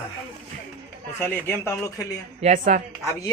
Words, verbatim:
तो चलिए गेम तो हम लोग खेल लिए। Yes sir. अब ये